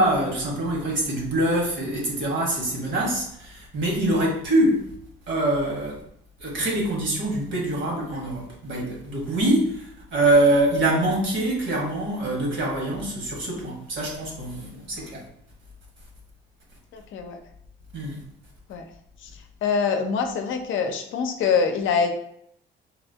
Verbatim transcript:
Tout simplement, il croyait que c'était du bluff, et cetera, ces, ces menaces. Mais il aurait pu euh, créer les conditions d'une paix durable en Europe, Biden. Donc oui, euh, il a manqué clairement euh, de clairvoyance sur ce point. Ça, je pense que c'est clair. Ok, ouais. Mmh. Ouais. Euh, moi, c'est vrai que je pense qu'il a